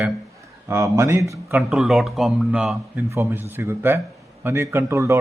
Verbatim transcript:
ಮನಿ control dot ಕಾಮ್ನ information ಸಿಗುತ್ತೆ. ಮನಿ control dot